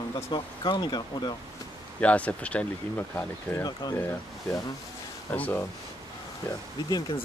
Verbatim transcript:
Das war Carniger, oder? Ja, selbstverständlich immer Carniger. Ja. Ja, ja, ja. Mhm. Also, ja. Wie denken Sie